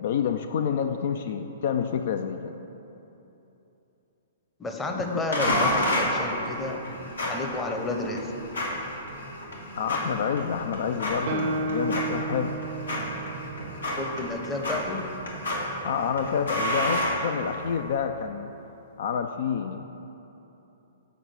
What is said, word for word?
بعيدة، مش كل الناس بتمشي تعمل فكرة زي كده. بس عندك بقى لو واحد كان شاب كده عليك وعلى ولاد رزق. اه احمد عز احمد عز برضه بيعمل افلام حلوه. شفت الاجزاء بتاعته؟ اه عمل ثلاث اجزاء، الفيلم الاخير ده كان عمل فيه